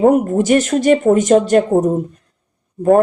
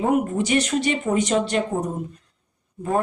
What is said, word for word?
এবং বুঝে সুঝে পরিচর্যা করুন।